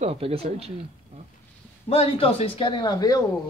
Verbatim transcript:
Então, pega certinho. Mano, então, vocês querem lá ver o...